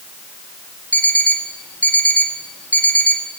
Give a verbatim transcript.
(no speech)